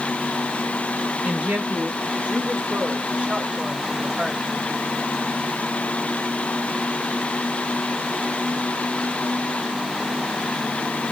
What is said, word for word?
Injected through the skull, a shot form from the heart.